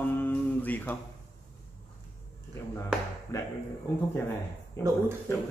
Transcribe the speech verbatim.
um, gì không? Em là đặt uống thuốc cho này đủ